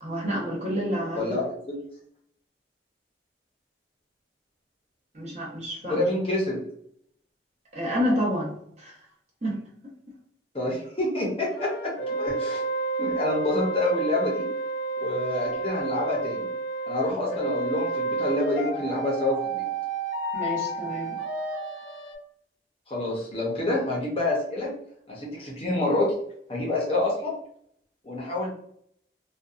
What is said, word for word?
هو إحنا أمّا كل اللي عملنا ولعت الزيت. مش ع مش كده فاهمة. مين كسب؟ آآ أنا طبعًا. طيب انا انبسطت قوي باللعبه دي، واكيد هنلعبها تاني. انا هروح اصلا اقول لهم في البيت على اللعبه دي، ممكن نلعبها سوا في البيت. ماشي تمام. خلاص لو كده وهجيب بقى اسئله، عشان انت كسبتيني المره دي هجيب اسئله اصعب ونحاول